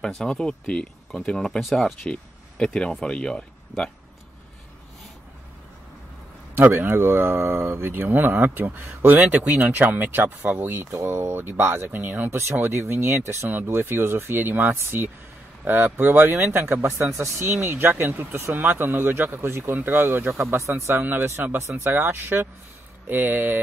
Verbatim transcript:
Pensano tutti, continuano a pensarci e tiriamo fuori gli ori, dai. Va bene, allora vediamo un attimo. Ovviamente qui non c'è un matchup favorito di base, quindi non possiamo dirvi niente, sono due filosofie di mazzi eh, probabilmente anche abbastanza simili, già che in tutto sommato non lo gioca così controllo, lo gioca abbastanza, una versione abbastanza rush. E